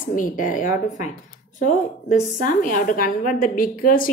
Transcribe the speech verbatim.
meter. You have to find. So this sum you have to convert the biggest